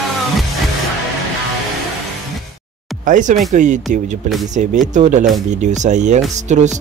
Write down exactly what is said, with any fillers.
Hai, Assalamualaikum YouTube. Jumpa lagi saya Beto dalam video saya yang seterusnya.